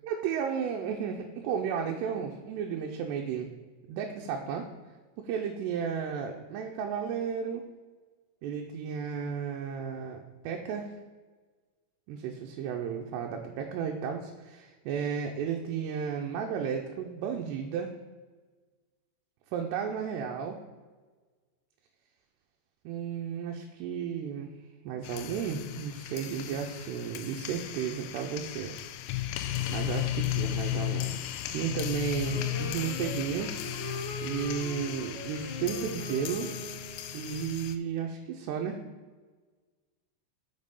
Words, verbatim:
Eu tinha um, um, um combinho ali que eu humildemente chamei de deck de Satã, porque ele tinha Mega Cavaleiro, ele tinha P.E.K.K.A, não sei se você já ouviu falar da P E K K A e tal. É, ele tinha Mago Elétrico, Bandida, Fantasma Real, hum, acho que mais algum, não sei dizer assim, de certeza pra você, mas acho que tinha mais algum. Tinha também Brinquedinho e Espírito de Gelo e acho que só, né?